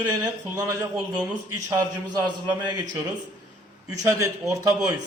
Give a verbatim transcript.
Kullanacak olduğumuz iç harcımızı hazırlamaya geçiyoruz. üç adet orta boy